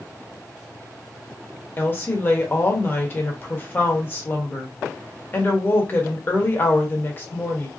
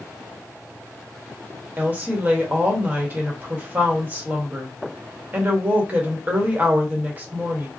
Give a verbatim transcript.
Elsie lay all night in a profound slumber, and awoke at an early hour the next morning.